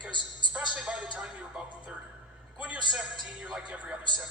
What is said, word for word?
Because especially by the time you're about thirty. When you're seventeen, you're like every other seventeen.